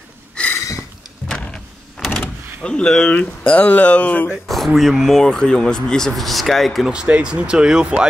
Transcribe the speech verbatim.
Hallo. Hallo. Goedemorgen jongens, moet je eens eventjes kijken. Nog steeds niet zo heel veel uit.